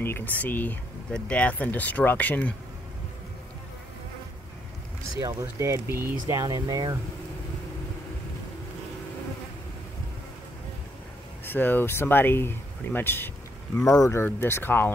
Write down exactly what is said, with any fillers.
You can see the death and destruction. See all those dead bees down in there. So somebody pretty much murdered this colony.